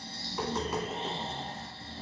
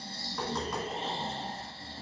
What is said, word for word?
(no speech)